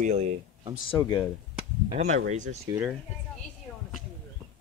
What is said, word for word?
Wheelie. I'm so good. I have my Razor scooter. It's easier on a scooter.